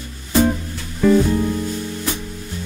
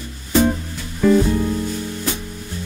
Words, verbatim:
(no speech)